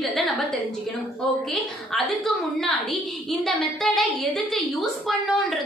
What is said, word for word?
நம்ம தெரிஞ்சுக்கணும். ஓகே, அதுக்கு முன்னாடி இந்த மெத்தடை எதுக்கு யூஸ் பண்ணோன்றது